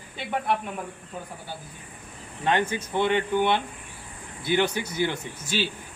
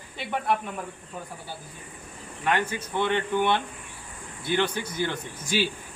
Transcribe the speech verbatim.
एक बार आप नंबर थोड़ा सा बता दीजिए। Nine six four eight to one zero six zero six. Ji